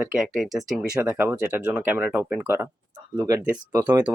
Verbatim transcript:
একটা ইন্টারেস্টিং বিষয় দেখাবো যেটার জন্য ক্যামেরাটা ওপেন করা। Look at this. প্রথমে